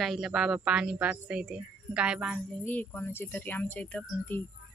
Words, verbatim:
गाईला बाबा पाणी पाजता येते. गाय बांधलेली कोणाची तरी आमच्या इथं, पण ती